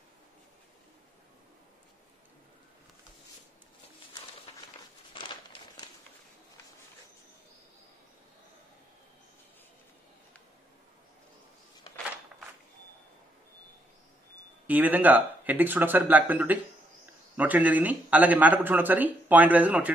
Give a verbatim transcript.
ఈ విధంగా హెడ్డింగ్స్ చూడండి ఒకసారి బ్లాక్ పెన్ తోటి నోట్ చేయడం జరిగింది. అలాగే మ్యాటర్ కూడా చూడండి ఒకసారి పాయింట్ వైజ్ నోట్